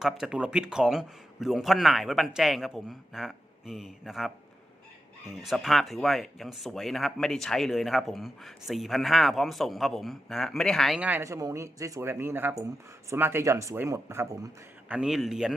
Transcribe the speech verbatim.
ครับจตุรพิษของหลวงพ่อหน่ายวัดบ้านแจ้งครับผมนะฮะนี่นะครับนี่สภาพถือว่ายังสวยนะครับไม่ได้ใช้เลยนะครับผม สี่พันห้าร้อย พร้อมส่งครับผมนะฮะไม่ได้หายง่ายนะชั่วโมงนี้สวยๆแบบนี้นะครับผมส่วนมากจะหย่อนสวยหมดนะครับผมอันนี้เหรียญ